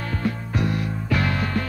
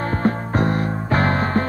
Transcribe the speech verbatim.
(no speech)